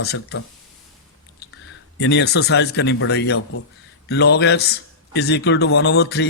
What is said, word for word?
आ सकता, यानी एक्सरसाइज करनी पड़ेगी आपको। Log x is equal to one over three